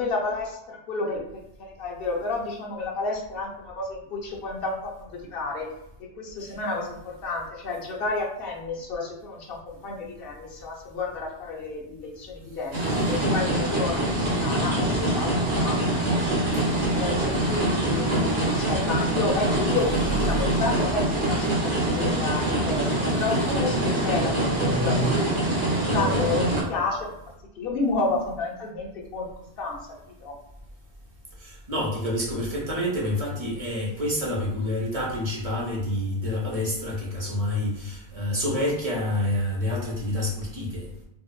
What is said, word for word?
La palestra, quello che, che, che è vero, però diciamo che la palestra è anche una cosa in cui ci puoi andare un po' quando ti pare, e questo secondo me è una cosa importante, cioè giocare a tennis, ora se tu non c'è un compagno di tennis, ma se vuoi andare a fare le, le lezioni di tennis, e fai le lezioni di mi piace, io mi muovo fondamentalmente con costanza, capito? No, ti capisco perfettamente, ma infatti è questa la peculiarità principale di, della palestra che casomai eh, soverchia eh, le altre attività sportive.